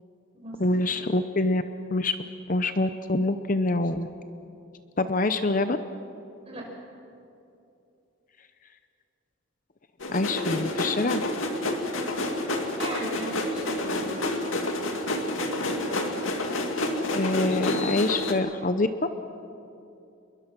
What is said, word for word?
مش ممكن يعني مش مش ممكن ممكن يعوم. طب وعايش في الغابة؟ عايش فين؟ في الشارع؟ آه، عايش في حديقة.